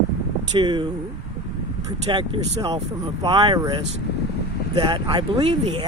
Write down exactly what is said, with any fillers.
to protect yourself from a virus that I believe the